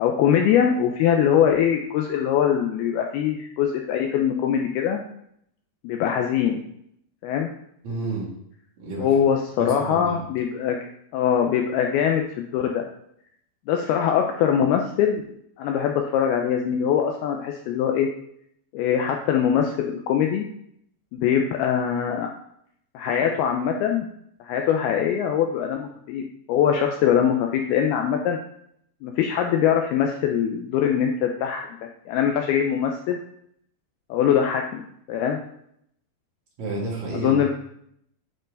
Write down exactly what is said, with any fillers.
او كوميديا، وفيها اللي هو ايه الجزء اللي هو اللي بيبقى فيه جزء في اي فيلم كوميدي كده بيبقى حزين، فاهم؟ جميل. هو بس الصراحة جميل. بيبقى ج- اه بيبقى جامد في الدور ده. ده الصراحة أكتر ممثل أنا بحب أتفرج عليه يا زميلي. هو أصلا أنا بحس اللي هو إيه, إيه حتى الممثل الكوميدي بيبقى في حياته عامة، في حياته الحقيقية هو بيبقى دمه خفيف. هو شخص بيبقى دمه خفيف لأن عامة مفيش حد بيعرف يمثل دور إن أنت تضحك ده. يعني أنا مينفعش أجيب ممثل أقول له ضحكني، فاهم؟ آه، ده حقيقي. أظن